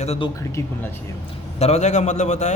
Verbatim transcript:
तो दो खिड़की खुलना चाहिए। दरवाज़ा का मतलब होता है